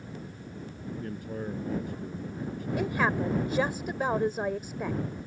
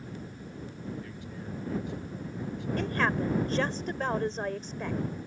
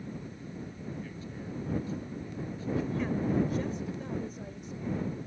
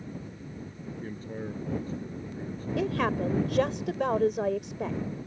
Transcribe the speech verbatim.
The entire monster. It happened just about as I expected.